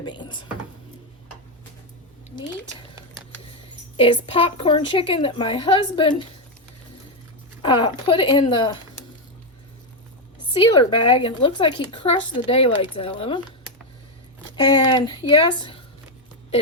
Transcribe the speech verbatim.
beans. Meat is popcorn chicken that my husband uh, put in the sealer bag, and it looks like he crushed the daylights out of them. And yes,